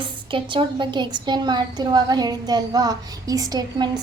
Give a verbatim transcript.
sketch out ಬಗ್ಗೆ explain ಮಾಡ್ತಿರುವಾಗ ಹೇಳಿದ್ದೆ ಅಲ್ವಾ, ಈ ಸ್ಟೇಟ್ಮೆಂಟ್ಸ್